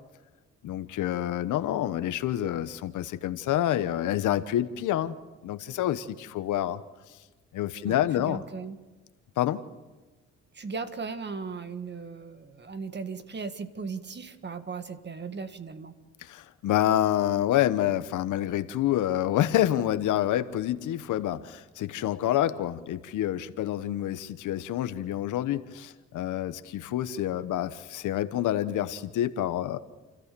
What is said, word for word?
Donc heu, non, non, les choses, heu, se sont passées comme ça et heu, elles auraient pu être pires, hein. Donc c'est ça aussi qu'il faut voir, hein et au Donc final, tu gardes quand non. même Pardon? tu gardes quand même un une, heu, un état d'esprit assez positif par rapport à cette période-là, finalement? Ben, ouais, ma enfin, malgré tout, heu, ouais, on va dire, ouais, positif, ouais, bah, c'est que je suis encore là, quoi et puis, heu, je suis pas dans une mauvaise situation, je vis bien aujourd'hui. Heu, ce qu'il faut, c'est, heu, bah, f c'est répondre à l'adversité par, heu